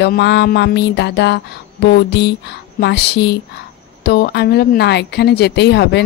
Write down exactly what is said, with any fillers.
মা মামি দাদা বৌদি মাসি, তো আমি বললাম না এখানে যেতেই হবে।